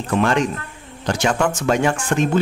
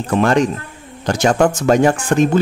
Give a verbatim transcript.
kemarin tercatat sebanyak seribu